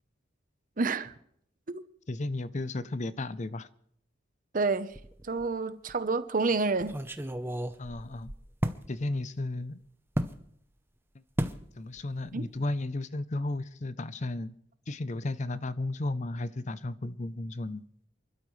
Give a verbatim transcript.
姐姐你又不是说特别大，对吧？对，都差不多同龄人。Punch in a wall。嗯嗯，姐姐你是怎么说呢？你读完研究生之后是打算继续留在加拿大工作吗？还是打算回国工作呢？